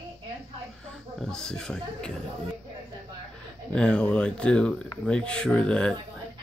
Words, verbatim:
Let's see if I can get it. Now what I do, make sure that